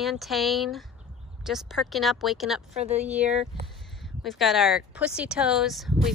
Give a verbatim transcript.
Plantain, just perking up, waking up for the year. We've got our pussy toes. We've